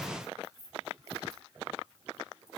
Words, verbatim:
(no speech)